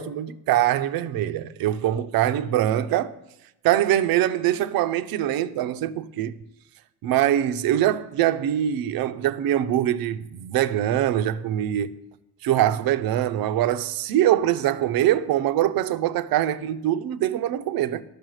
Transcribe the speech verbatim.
muito de carne vermelha. Eu como carne branca. Carne vermelha me deixa com a mente lenta, não sei por quê. Mas eu já, já vi, já comi hambúrguer de vegano, já comi churrasco vegano. Agora, se eu precisar comer, eu como. Agora o pessoal bota carne aqui em tudo, não tem como eu não comer, né?